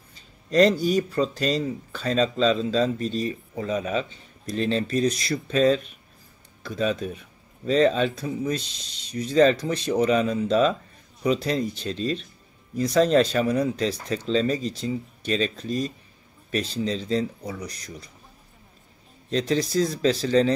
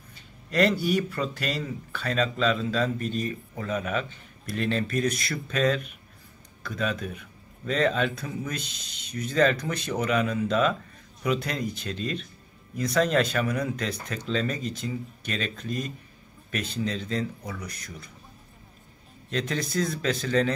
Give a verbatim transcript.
En iyi protein kaynaklarından biri olarak bilinen bir süper gıdadır ve altmış, yüzde altmış oranında protein içerir. İnsan yaşamını desteklemek için gerekli besinlerden oluşur. Yetersiz beslenen